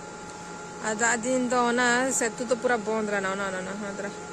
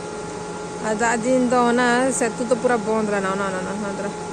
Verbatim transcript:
आज दिन तो ना सेतु तो पूरा बंद रहा ना ना ना ना